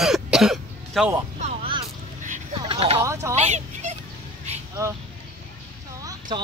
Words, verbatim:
क्या हुआ?